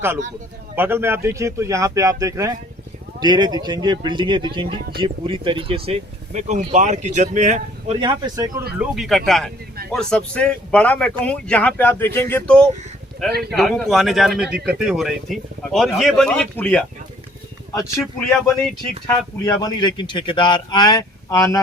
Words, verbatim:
कालूपुर। बगल में आप देखिए तो यहाँ पे आप देख रहे हैं डेरे दिखेंगे, बिल्डिंगें दिखेंगी। ये पूरी तरीके से मैं कहूँ बाढ़ की जद में है और यहाँ पे सैकड़ों लोग इकट्ठा हैं। और सबसे बड़ा मैं कहूँ यहाँ पे आप देखेंगे तो लोगों को आने जाने में दिक्कतें हो रही थी। और ये बनी एक पुलिया, अच्छी पुलिया बनी, ठीक ठाक पुलिया बनी, लेकिन ठेकेदार आए आना